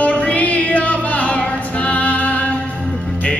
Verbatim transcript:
Story of our time.